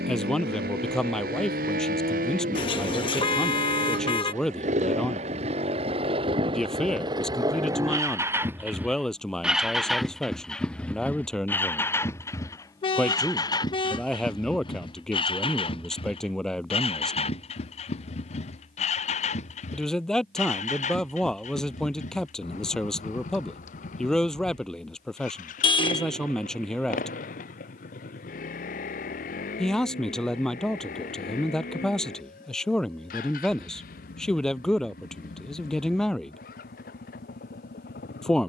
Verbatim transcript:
as one of them will become my wife when she's convinced me by her fit conduct that she is worthy of that honor. The affair was completed to my honor, as well as to my entire satisfaction, and I returned home. Quite true, but I have no account to give to anyone respecting what I have done last night. It was at that time that Bavois was appointed captain in the service of the Republic. He rose rapidly in his profession, as I shall mention hereafter. He asked me to let my daughter go to him in that capacity, assuring me that in Venice she would have good opportunities of getting married. Form